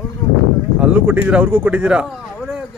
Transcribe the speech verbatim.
ಅಲ್ಲೂ ಕೊಟ್ಟಿದ್ದೀರಾ, ಅವ್ರಿಗೂ ಕೊಟ್ಟಿದ್ದೀರಾ?